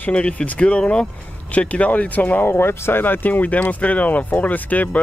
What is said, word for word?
If it's good or not, check it out. It's on our website. I think we demonstrated on a Ford Escape, but